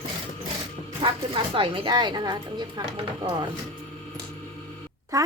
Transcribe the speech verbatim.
พักขึ้นมาใส่ไม่ได้นะคะต้องเย็บพักมุมก่อนถ้า